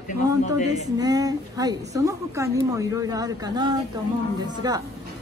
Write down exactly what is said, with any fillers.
本当ですね。はい、その他にもいろいろあるかなと思うんですが、